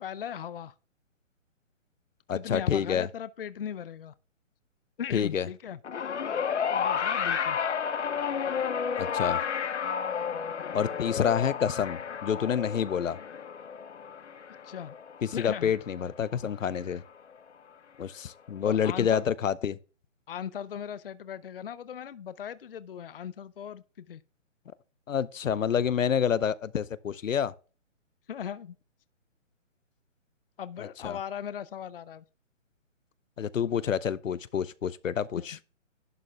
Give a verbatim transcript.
पहला है हवा। अच्छा जितनी हवा ठीक है। खाएगा तेरा पेट नहीं भरेगा। ठीक है। ठीक है। और दूसरा बीपी। अच्छा। और तीसरा है कसम, जो तूने नहीं बोला। अच्छा। किसी का पेट नहीं भरता कसम खाने से। उस तो वो लड़की आंसर ज्यादातर खाती। आंसर तो मेरा सेट बैठेगा ना, वो तो मैंने बताया तुझे दो है, आंसर तो और भी थे। अच्छा मतलब कि मैंने गलत अतः से पूछ लिया। अब अब अच्छा। आ रहा है मेरा सवाल आ रहा है। अच्छा तू पूछ रहा है, चल पूछ पूछ पूछ बेटा पूछ।